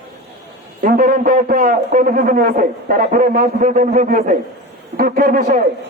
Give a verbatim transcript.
Interim কয়েকটা কর্মসূচি নিয়েছে, তারা পুরো মাস দিয়ে কর্মসূচি দিয়েছে। দুঃখের বিষয়